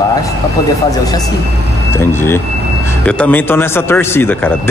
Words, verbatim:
baixo para poder fazer o chassi. Entendi. Eu também tô nessa torcida, cara.